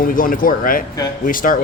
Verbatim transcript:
when we go into court, right? Okay. We start with